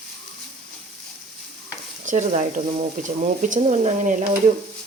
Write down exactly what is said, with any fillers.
ചെറുതായിട്ടൊന്ന് മൂപ്പിച്ച് മൂപ്പിച്ചെന്ന് പറഞ്ഞാൽ അങ്ങനെയല്ല, ഒരു